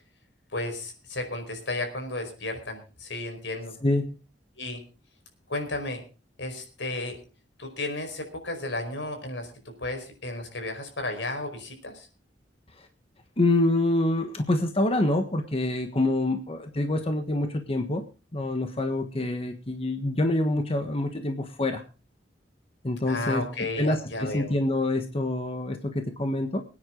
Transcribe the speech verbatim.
Pues, se contesta ya cuando despiertan. Sí, entiendo. Sí. Y cuéntame, este, ¿tú tienes épocas del año en las que tú puedes en las que viajas para allá o visitas? Mm, pues hasta ahora no, porque como te digo, esto no tiene mucho tiempo, no no fue algo que que yo no llevo mucho mucho tiempo fuera. Ah, Entonces, okey, apenas ya estoy veo. sintiendo esto esto que te comento.